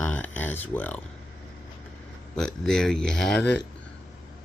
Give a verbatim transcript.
uh, as well. But there you have it.